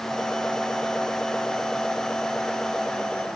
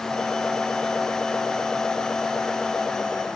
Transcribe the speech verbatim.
(no speech)